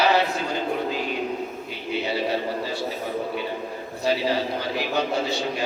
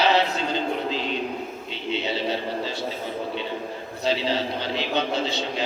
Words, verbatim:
আর জীবনে কোনোদিন এই এলাকার মধ্যে আসতে পারবো কিনা জানি না। তোমার এই বান্দাদের সঙ্গে